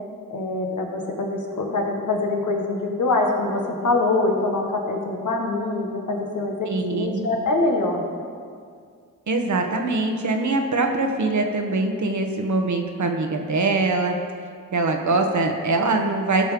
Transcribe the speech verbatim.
Eh, pra você fazer esco fa fazerem coisas individuais, como você falou, ir tomar um cafezinho com a amiga, fazer seu exercício, Sim. é até melhor. Exatamente. A minha própria filha também tem esse momento com a amiga dela, que ela gosta ela não vai